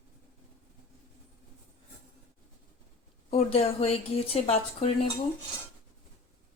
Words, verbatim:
পুর দেওয়া হয়ে গিয়েছে, বাজ করে নেব।